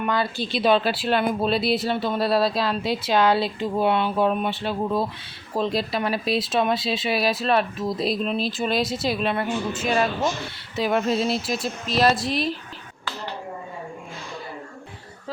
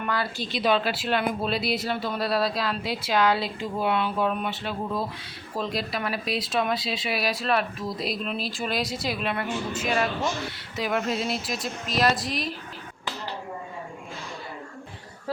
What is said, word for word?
আমার কি কি দরকার ছিল আমি বলে দিয়েছিলাম তোমাদের দাদাকে আনতে। চাল, একটু গরম মশলা গুঁড়ো, কোলগেটটা মানে পেস্টও আমার শেষ হয়ে গেছিলো, আর দুধ, এইগুলো নিয়ে চলে এসেছে। এগুলো আমি এখন গুছিয়ে রাখবো। তো এবার ভেজে নিচ্ছে হচ্ছে পেঁয়াজি।